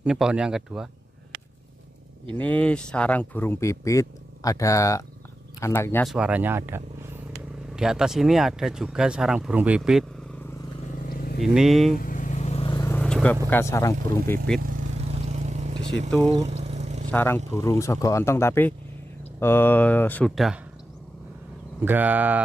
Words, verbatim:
Ini pohon yang kedua. Ini sarang burung pipit, ada anaknya, suaranya ada. Di atas ini ada juga sarang burung pipit. Ini juga bekas sarang burung pipit. Di situ sarang burung sogo ontong, tapi eh, sudah enggak